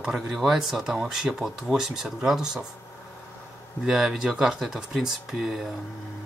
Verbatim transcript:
прогревается там вообще под восемьдесят градусов. Для видеокарты это в принципе